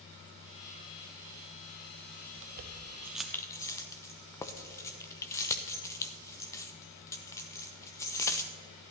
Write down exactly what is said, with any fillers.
(no speech)